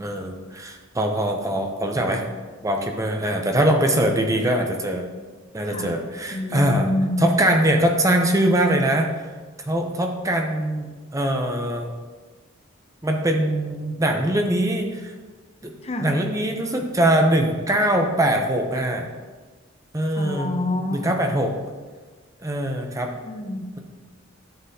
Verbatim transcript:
เออพอพอพอพอรู้จักไหมวอลคิปเมอร์อ่าแต่ถ้าลองไปเสิร์ชดีๆก็อาจจะเจอน่าจะเจอค่ะอ่าอืท็อปกันเนี่ยก็สร้างชื่อมากเลยนะเขาท็อปกันเอ่อมันเป็นหนังเรื่องนี้หนังเรื่องค่ะนี้รู้สึกจะหนึ่งเก้าแปดหกอ่ะเอออ๋อหนึ่งเก้าแปดหกเออครับอืม